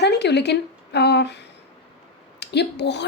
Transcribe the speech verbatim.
पता नहीं क्यों, लेकिन आ, ये बहुत